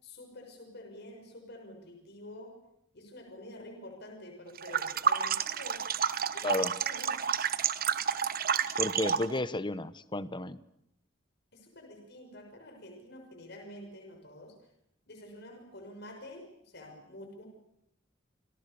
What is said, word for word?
súper, súper bien, súper nutritivo. Y es una comida re importante para ustedes. Claro. ¿Por qué? ¿Tú qué desayunas? Cuéntame. Es súper distinto. Acá en Argentina, generalmente, no todos, desayunamos con un mate, o sea, mu-